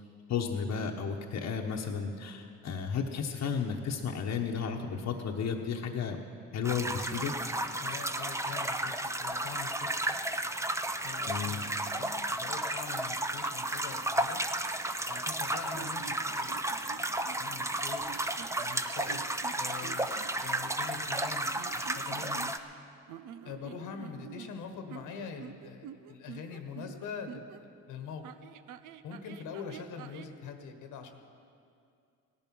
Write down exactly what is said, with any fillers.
حزن بقى أو اكتئاب مثلًا، آآ هل بتحس فعلًا إنك تسمع أغاني ليها علاقة بالفترة ديّة دي حاجة حلوة ومفيدة؟ هي هي فعلًا بت بتساعدني كتير آآ إمم. بقيت بقيت أعمل meditation كده وكده، على حسب بقى أنا مودي إيه، أنا مبسوط، آآ مكتئب، آآ يعني الدنيا تمام، محتاج أنام، آآ باروح أعمل meditation وآخد معايا ال الأغاني المناسبة لل للموقف. ممكن في الأول أشغّل music هادية كده عشان